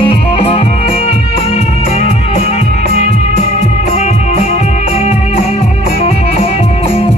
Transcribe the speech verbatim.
(no speech)